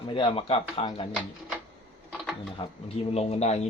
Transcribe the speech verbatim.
ไม่ได้เอามากลับข้างกันอย่างนี้นี่นะครับบางทีมันลงกันได้อย่างนี้